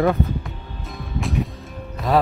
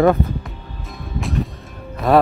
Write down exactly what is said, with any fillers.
तरफ। हाँ